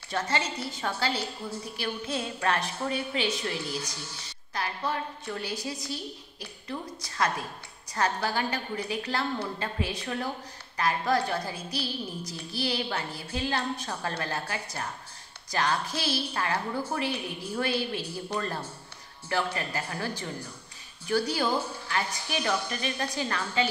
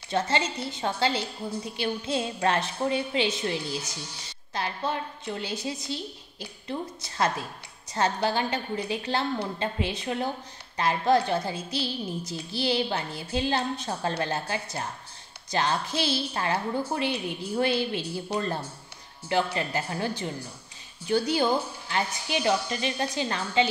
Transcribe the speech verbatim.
যথারীতি সকালে ঘুম থেকে উঠে ব্রাশ করে ফ্রেশ হয়ে নিয়েছি। তারপর চলে এসেছি একটু ছাদে। ছাদ বাগানটা ঘুরে দেখলাম, মনটা ফ্রেশ হলো। তারপর যথারীতি নিচে গিয়ে বানিয়ে ফেললাম সকালবেলাকার চা। চা খেয়েই তাড়াহুড়ো করে রেডি হয়ে বেরিয়ে পড়লাম ডক্টর দেখানোর জন্য। যদিও আজকে ডক্টরের কাছে নামটা